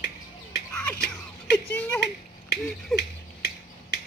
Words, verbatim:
Aduh, bajingan.